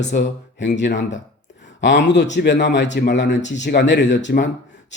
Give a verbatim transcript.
행진한다. 아무도 집에 남아있지 말라는 지시가 내려졌지만